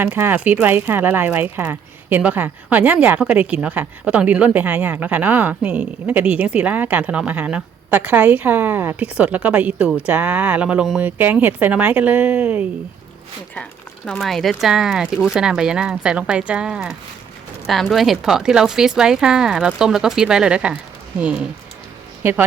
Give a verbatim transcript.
ค่ะฟีดไว้ค่ะละลายไว้ค่ะเห็นบ่ค่ะหอนย่ำยาเขาก็ได้กินเนาะค่ะบ่ต้องดินร่นไปหายากเนาะค่ะเนาะนี่มันก็ดีจังสี่ล่ะการถนอมอาหารเนาะตะไคร้ค่ะพริกสดแล้วก็ใบอีตู่จ้าเรามาลงมือแกงเห็ดใส่หน่อไม้กันเลยนี่ค่ะหน่อไม้เด้อจ้าที่อูสนามใบยะนางใส่ลงไปจ้าตามด้วยเห็ดเพาะที่เราฟรีซไว้ค่ะเราต้มแล้วก็ฟรีซไว้เลยเด้อค่ะนี่เห็ดเพาะ